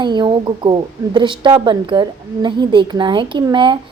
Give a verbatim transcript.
संयोग को दृष्टा बनकर नहीं देखना है कि मैं